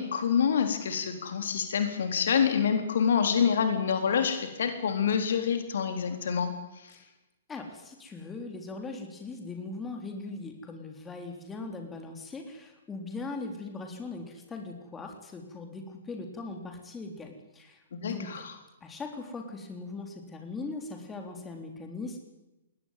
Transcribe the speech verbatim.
Comment est-ce que ce grand système fonctionne et même comment en général une horloge fait-elle pour mesurer le temps exactement? Alors, si tu veux, les horloges utilisent des mouvements réguliers, comme le va-et-vient d'un balancier ou bien les vibrations d'un cristal de quartz pour découper le temps en parties égales. Donc, D'accord. à chaque fois que ce mouvement se termine, ça fait avancer un mécanisme